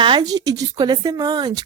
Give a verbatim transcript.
e de escolha semântica.